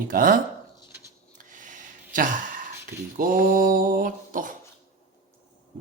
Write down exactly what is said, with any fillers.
그러니까 자 그리고 또